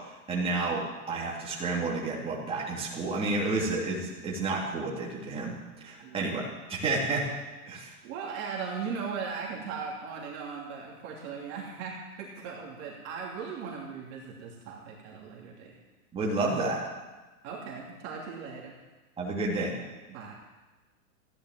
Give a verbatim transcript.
and now I have to scramble to get what back in school. I mean, it was it's it's not cool what they did to him. Anyway. Well, Adam, you know what? I can talk on and on, but unfortunately, I have to go. But I really want to revisit this topic at a later date. Would love that. Okay. Talk to you later. Have a good day.